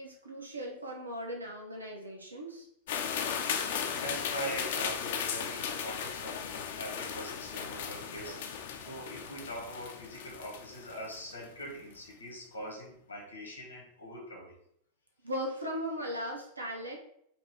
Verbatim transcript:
is crucial for modern organizations. That's why so if we talk about physical offices are centered in cities causing migration and overcrowding. Work from home allows talent